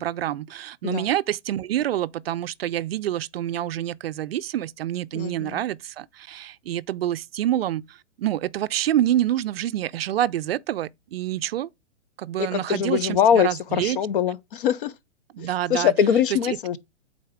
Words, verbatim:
программ. Но Да. меня это стимулировало, потому что я видела, что у меня уже некая зависимость, а мне это не Мгм. нравится. И это было стимулом. Ну, это вообще мне не нужно в жизни. Я жила без этого, и ничего, как И бы как ты же находила, чем себя выживала, и всё хорошо развлечь. было. Да, Слушай, а да. ты говоришь То есть эт мессендж